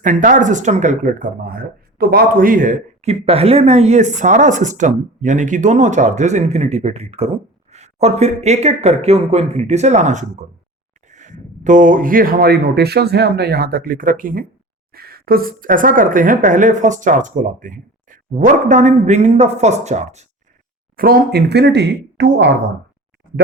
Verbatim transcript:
Entire system calculate करना है तो बात वही है कि पहले मैं ये सारा सिस्टम यानी कि दोनों चार्जेस इन्फिनिटी पे ट्रीट करूं और फिर एक एक करके उनको इन्फिनिटी से लाना शुरू करूं। तो ये हमारी नोटेशंस हैं, हमने यहां तक लिख रखी हैं। तो ऐसा करते हैं, पहले फर्स्ट चार्ज को लाते हैं। Work done in bringing the first charge from infinity to are one